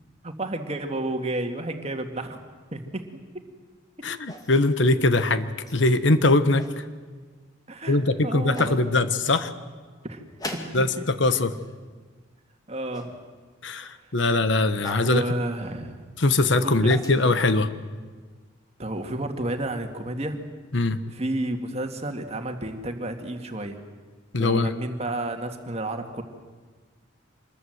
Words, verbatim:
واحد جاي بابا جاي، واحد جاي ابن اخو. بيقول له انت ليه كده يا حاج؟ ليه انت وابنك؟ بيقول له انت اكيد كنت اه. هتاخد الدرس صح؟ درس التكاثر. اه. لا لا لا لا، عايز اقول لك و في مسلسلات قول كوميديه كتير قوي حلوه. طب وفي برضه بعيدا عن الكوميديا، امم. في مسلسل اتعمل بإنتاج بقى تقيل شوية، اللي كانوا هو لمين بقى ناس من العرب كله.